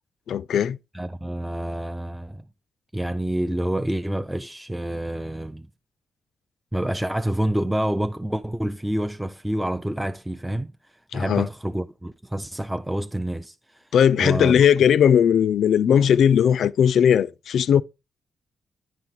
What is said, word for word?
اوكي. آه يعني اللي هو ايه، ما بقاش آه ما بقاش قاعد في فندق بقى وباكل فيه واشرب فيه وعلى طول قاعد فيه، فاهم؟ احب اها. اتخرج واتفسح وابقى وسط الناس. طيب، حتة و... اللي هي قريبة من من من الممشى دي اللي هو حيكون شنو يعني، في شنو؟